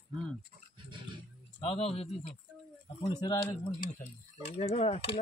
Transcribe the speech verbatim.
ହୁଁ ଖାଅ ଖାଅ ସେତିକି ଖାଅ ଆପଣ ସେରା ପୁଣି କେମିତି ଖାଇବେ?